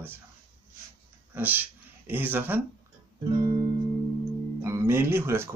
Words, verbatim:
እሺ ይሄ ዘፈን ሜንሊ ሁለት